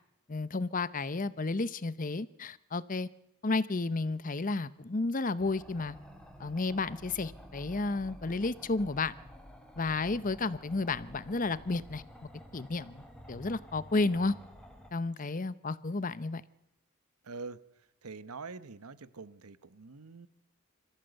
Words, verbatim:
ừm, thông qua cái, ơ, playlist như thế. OK, hôm nay thì mình thấy là cũng rất là vui khi mà, ờ, nghe bạn chia sẻ cái, ơ, playlist chung của bạn. Và ấy, với cả một cái người bạn của bạn rất là đặc biệt này, một cái kỷ niệm, kiểu, rất là khó quên, đúng không? Trong cái, ơ, quá khứ của bạn như vậy. Ừ, thì nói thì nói cho cùng thì cũng